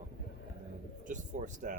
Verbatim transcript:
just for staff.